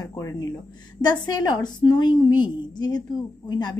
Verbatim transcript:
করে নিল। The সেলর্স knowing me, যেহেতু ওই নাবিক